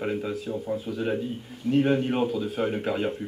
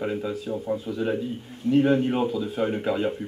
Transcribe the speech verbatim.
Pas l'intention, Françoise l'a dit, ni l'un ni l'autre de faire une carrière publique.